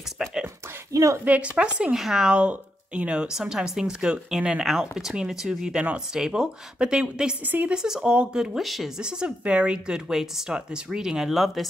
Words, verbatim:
you know, they're expressing how, you know, sometimes things go in and out between the two of you. They're not stable, but they, they see this is all good wishes. This is a very good way to start this reading. I love this